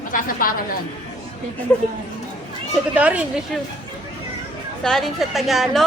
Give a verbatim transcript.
Masasaparan lang. Secondary English yun. Salin sa Tagalog.